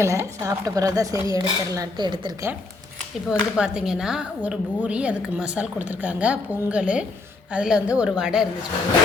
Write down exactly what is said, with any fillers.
இல்லை, சாப்பிட்ட பிறகு தான் சரி எடுத்துடலான்ட்டு எடுத்திருக்கேன். இப்போ வந்து பார்த்திங்கன்னா ஒரு பூரி, அதுக்கு மசால் கொடுத்துருக்காங்க, பொங்கல், அதில் வந்து ஒரு வடை இருந்துச்சு.